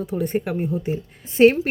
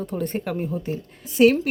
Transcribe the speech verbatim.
थोडेसे कमी होतील. सेम